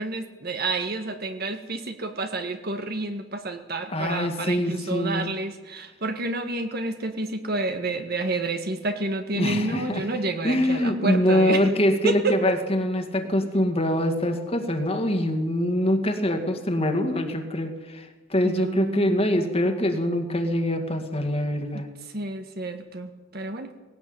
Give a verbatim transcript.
ahí, o sea, tenga el físico para salir corriendo, para saltar, para, Ay, para sí, incluso sí. darles, porque uno bien con este físico de, de, de ajedrecista que uno tiene, no, yo no llego de aquí a la puerta. No, ¿eh? Porque es que lo que pasa es que uno no está acostumbrado a estas cosas, ¿no? Y nunca se va a acostumbrar uno, yo creo. Entonces yo creo que no, y espero que eso nunca llegue a pasar, la verdad. Sí, es cierto, pero bueno.